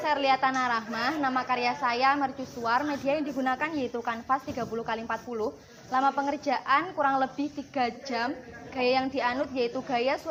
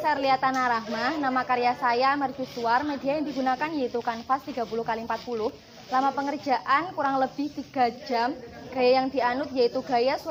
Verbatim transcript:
Charlia Tanah Rahmah, nama karya saya mercusuar. Media yang digunakan yaitu kanvas tiga puluh kali empat puluh. Lama pengerjaan kurang lebih tiga jam. Gaya yang dianut yaitu gaya